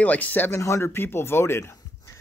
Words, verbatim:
Like seven hundred people voted.